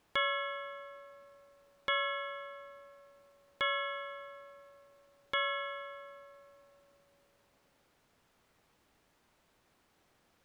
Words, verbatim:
(no speech)